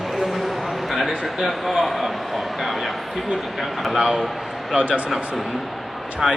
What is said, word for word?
ฐานะดีสตรัคเตอร์ก็ขอกล่าวอย่างที่พูดถึงการเราเราจะสนับสนุนใช้